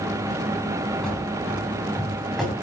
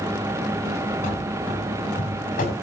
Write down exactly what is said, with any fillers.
(no speech)